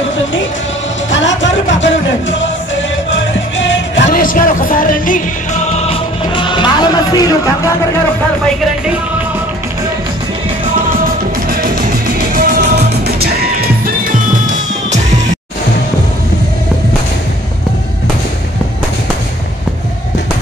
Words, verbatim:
కళాకారులు పక్కన ఉండండి. గణేష్ గారు ఒకసారి రండి. మాలమసీలు గంగాధర్ గారు ఒకసారి పైకి రండి.